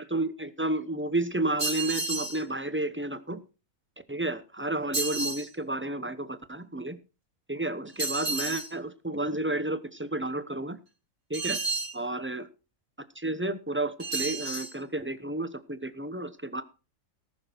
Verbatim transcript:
तुम एकदम मूवीज के मामले में तुम अपने भाई पे यकीन रखो, ठीक है। हर हॉलीवुड मूवीज के बारे में भाई को पता है मुझे, ठीक है। उसके बाद मैं उसको one zero eight zero pixel पे डाउनलोड करूँगा, ठीक है, और अच्छे से पूरा उसको प्ले करके देख लूँगा, सब कुछ देख लूँगा। उसके बाद